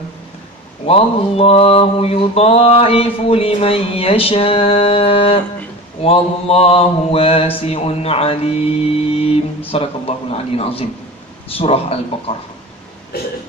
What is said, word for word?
والله يضاعف لمن يشاء والله واسع عليم. Sadaqallahul Aliyyul Azim. Surah Al-Baqarah.